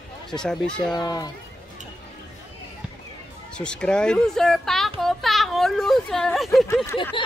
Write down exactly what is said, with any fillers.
Sasabi siya, subscribe. Loser pa ako, pa ako, loser.